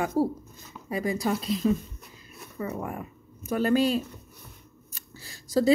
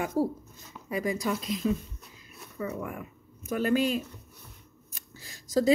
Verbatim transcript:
Ooh, I've been talking for a while. So let me, so this